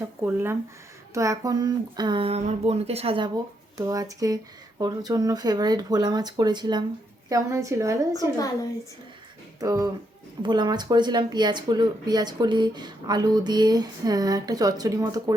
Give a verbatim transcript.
সব করলাম। তো এখন আমার বোনকে সাজাবো। তো আজকে ওর জন্য ফেভারিট ভোলা মাছ করেছিলাম। কেমন হয়েছিল? ভালো হয়েছিল? ভালো হয়েছে। তো ভোলা মাছ করেছিলাম, পেঁয়াজ কলি পেঁয়াজ কলি আলু দিয়ে একটা চচ্চড়ি মতো করে